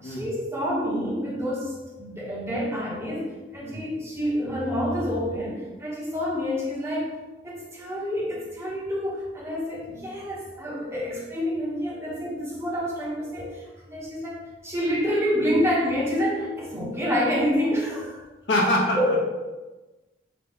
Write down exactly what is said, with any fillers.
She saw me with those d- uh, dead eyes, and she she her mouth is open, and she saw me, and she's like, "It's Terry, it's Terry too." And I said, "Yes." I was explaining, and yes, then saying, "This is what I was trying to say." And then she's like, she literally blinked at me, and she said, "It's okay, write anything."